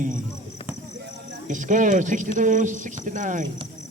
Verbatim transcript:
Score sixty-two sixty-nine.